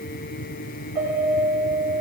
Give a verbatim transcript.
(no speech)